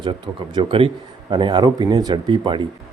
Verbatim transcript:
જથ્થો કબજો કરી અને આરોપીને ઝડપી પાડી